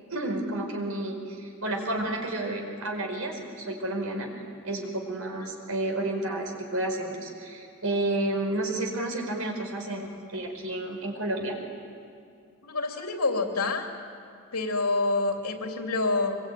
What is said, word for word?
como que mi, o la forma en la que yo hablaría, si soy colombiana, es un poco más eh, orientada a ese tipo de acentos. Eh, no sé si has conocido también otros acentos que hay aquí en, en Colombia. Bueno, conocí el de Bogotá, pero, eh, por ejemplo,